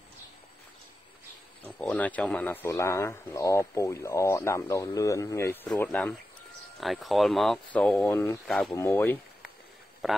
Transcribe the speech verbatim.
cô na trong mà là sổ lá lọ bụi lọ đạm đầu lươn ngày ruột đám ai call móc zone cao của mối